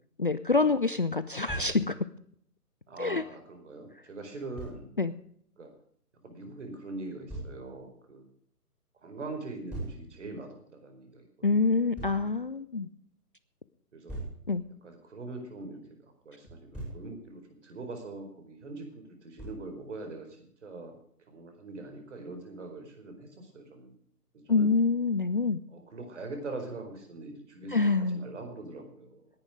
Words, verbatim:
네. 그런 호기심 갖지 마시고. 아 그런가요? 제가 실은 네. 그러니까 약간 미국엔 그런 얘기가 있어요. 그 관광지에 있는 음식이 제일 맛없다라는 얘기가 있거든요. 음. 아. 그래서 네. 약간 그러면 좀 이렇게 아까 말씀하신 그런 골목길로 좀 들어가서 거기 현지 분들 드시는 걸 먹어야 내가 진짜 경험을 하는 게 아닐까 이런 생각을 실은 했었어요 저는. 그래서 저는 음 네. 어 '글로 가야겠다.'라는 생각하고 있었는데 이제 주위에서 다 가지 말라고 그러더라고요.